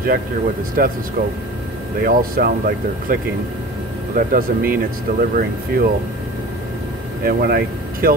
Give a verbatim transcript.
Projector with a stethoscope, they all sound like they're clicking, but that doesn't mean it's delivering fuel. And when I kill